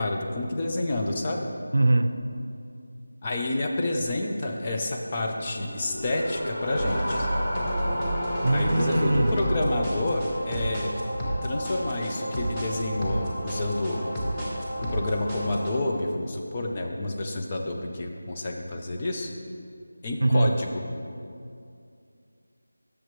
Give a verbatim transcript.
Para do como que desenhando, sabe? Uhum. Aí ele apresenta essa parte estética pra gente. Aí o desafio do programador é transformar isso que ele desenhou usando um programa como Adobe, vamos supor, né, algumas versões da Adobe que conseguem fazer isso, em uhum. código.